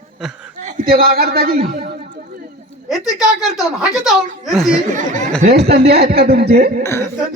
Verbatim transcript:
ते का करता जी येते का करता भागत आहोत येते रेस धंदे आहेत का तुमचे?